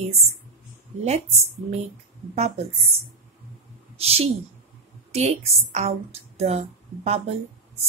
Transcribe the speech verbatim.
is let's make bubbles. She takes out the bubble